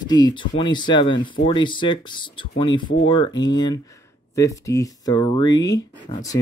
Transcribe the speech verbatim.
fifty, twenty-seven, forty-six, twenty-four, and fifty-three. That seems